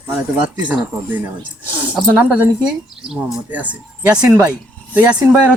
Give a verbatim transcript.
মানে তো বাড়তিছে না তো দিন আছে। আপনার নামটা জানি কি? মোহাম্মদ ইয়াসিন। ইয়াসিন ভাই, তো ইয়াসিন ভাইয়ের